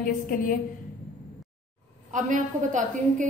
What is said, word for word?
इसके लिए अब मैं आपको बताती हूँ कि